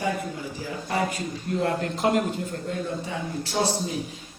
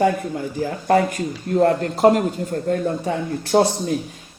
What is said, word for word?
Thank you, my dear. Thank you. You have been coming with me for a very long time. You trust me.